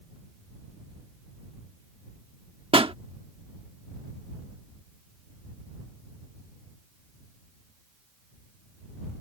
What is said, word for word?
(no speech)